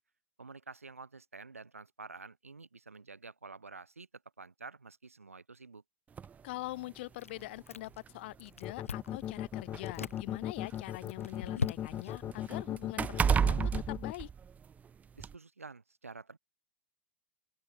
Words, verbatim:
Komunikasi yang konsisten dan transparan ini bisa menjaga kolaborasi tetap lancar meski semua itu sibuk. Kalau muncul perbedaan pendapat soal ide atau cara kerja, gimana ya caranya menyelesaikannya agar hubungan kerja itu tetap baik? Diskusikan secara